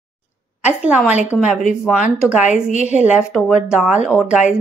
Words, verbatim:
अस्सलाम वालेकुम एवरीवन। तो गाइज़ ये है लेफ़्ट ओवर दाल और गाइज़